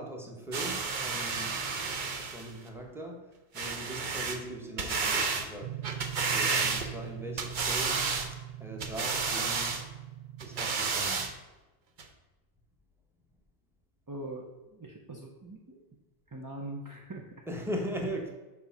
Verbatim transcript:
aus dem Film, von dem Charakter, und wenn du bist unterwegs, gibst du noch einen. Und zwar in welchem Film er sagt, ist abgekommen. Oh, ich, also, keine Ahnung.